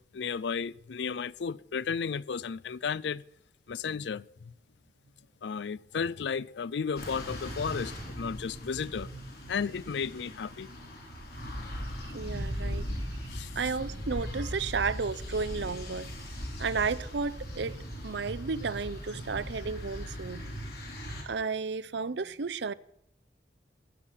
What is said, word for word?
nearby near my foot, pretending it was an enchanted messenger. I felt like uh, we were part of the forest, not just visitor, and it made me happy. Yeah, right. I also noticed the shadows growing longer, and I thought it might be time to start heading home soon. I found a few shiny